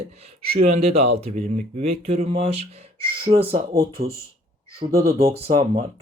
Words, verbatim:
Şu yönde de altı birimlik bir vektörüm var. Şurası otuz. Şurada da doksan var.